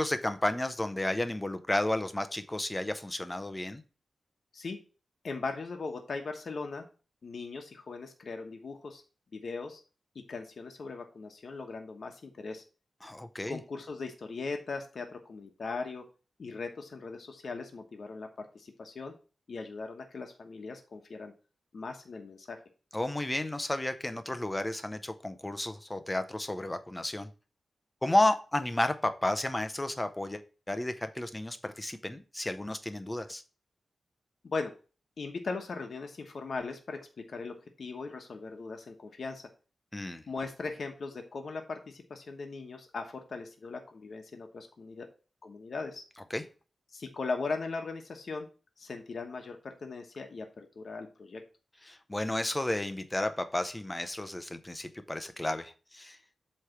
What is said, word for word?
de campañas donde hayan involucrado a los más chicos y haya funcionado bien? Sí, en barrios de Bogotá y Barcelona, niños y jóvenes crearon dibujos, videos y canciones sobre vacunación, logrando más interés. Okey. Concursos de historietas, teatro comunitario y retos en redes sociales motivaron la participación y ayudaron a que las familias confiaran más en el mensaje. Oh, muy bien, no sabía que en otros lugares han hecho concursos o teatros sobre vacunación. ¿Cómo animar a papás y a maestros a apoyar y dejar que los niños participen si algunos tienen dudas? Bueno, invítalos a reuniones informales para explicar el objetivo y resolver dudas en confianza. Mm, Muestra ejemplos de cómo la participación de niños ha fortalecido la convivencia en otras comunida- comunidades. okey. Si colaboran en la organización, sentirán mayor pertenencia y apertura al proyecto. Bueno, eso de invitar a papás y maestros desde el principio parece clave.